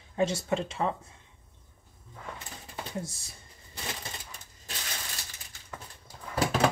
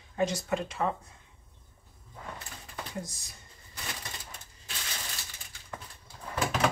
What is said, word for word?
I just put a top because